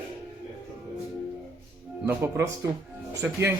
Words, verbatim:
No po prostu przepięknie.